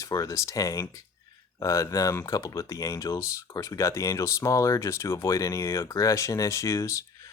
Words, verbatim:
for this tank. Uh, them coupled with the Angels. Of course, we got the Angels smaller just to avoid any aggression issues.